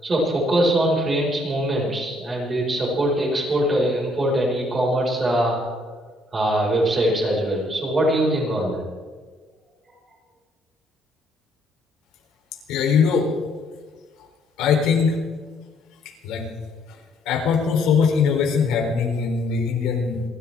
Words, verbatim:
So focus on free and movements, and it support export, uh, import, and e-commerce uh, uh, websites as well. So what do you think on that? Yeah, you know, I think like apart from so much innovation happening in the Indian